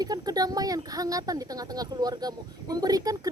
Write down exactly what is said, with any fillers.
memberikan kedamaian, kehangatan di tengah-tengah keluargamu, memberikan